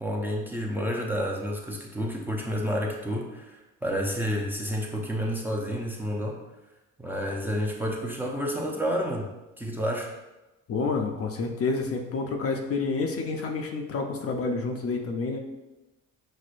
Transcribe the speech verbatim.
com alguém que manja das mesmas coisas que tu, que curte a mesma área que tu, parece se sente um pouquinho menos sozinho nesse mundão. Mas a gente pode continuar conversando outra hora, mano. O que que tu acha? Pô, mano, com certeza, é sempre bom trocar experiência e quem sabe a gente não troca os trabalhos juntos aí também, né?